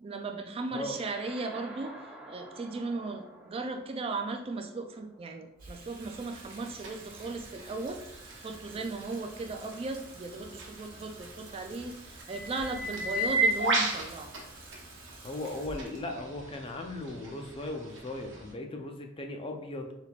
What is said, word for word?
لما بنحمر اه. الشعرية برضو آه، بتدي لونه. جرب كده لو عملته مسلوق في يعني مسلوق في مسلوق، ما تحمرش الرز خالص في الاول، حطه زي ما هو كده ابيض، يا دوب تشوفه تحط تحط عليه، هيطلع لك بالبياض اللي هو مطلعه. هو هو لا، هو كان عامله رزايه ورزايه، كان بقيه الرز التاني ابيض